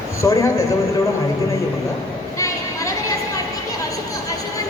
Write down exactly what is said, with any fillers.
Sorry हा त्याच्याबद्दल एवढं माहिती नाही आहे मला.